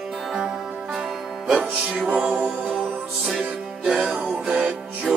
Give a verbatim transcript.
but she won't sit down at your